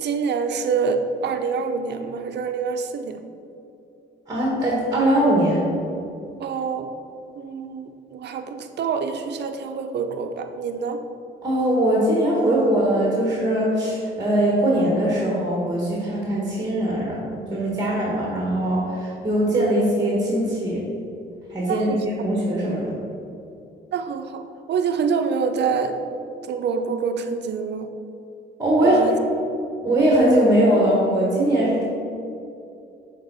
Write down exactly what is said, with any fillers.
今年是二零二五年吗？还是二零二四年？啊，呃，二零二五年。哦，嗯，我还不知道，也许夏天会回国吧。你呢？哦，我今年回国了，就是呃过年的时候回去看看亲人，然后就是家人嘛，然后又见了一些亲戚，还见了一些那很同学什么的。那很好。我已经很久没有在中国度过春节了。哦，我也很我也很久没有了，我今年